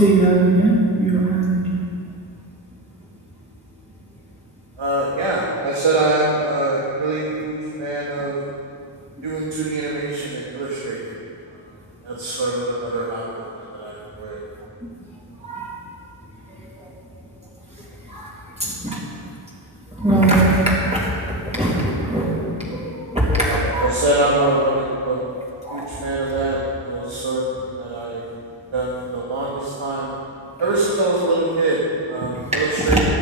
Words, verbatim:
Uh, yeah, I said I'm a really big fan of doing two D animation and illustrating. That's sort of another hobby that I enjoy. I said I'm a, a huge fan of that, and it's something that I've done for the longest time. Ever since I was a little kid, um, illustrating.